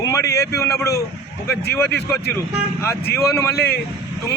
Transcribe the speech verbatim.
ఉమ్మడి ఏపీ ఉన్నప్పుడు ఒక జీవో తీసుకొచ్చిరు. ఆ జీవోను మళ్ళీ